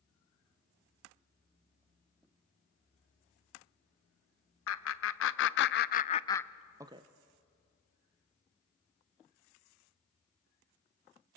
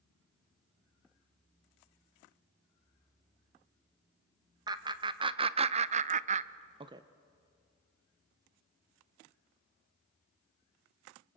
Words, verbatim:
Okay.